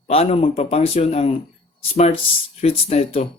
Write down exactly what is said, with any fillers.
paano magpapunction ang smart switch na ito.